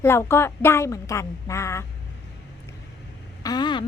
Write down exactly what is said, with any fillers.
เราก็ได้เหมือนกันนะคะอ่า